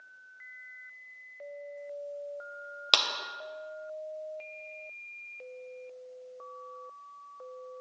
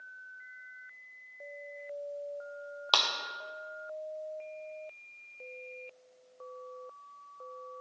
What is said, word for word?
(no speech)